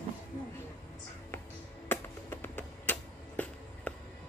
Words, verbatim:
(no speech)